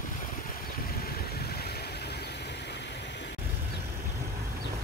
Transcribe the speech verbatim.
(no speech)